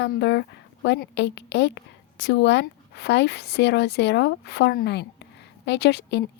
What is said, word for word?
number one eight eight two one five zero zero four nine. Majors in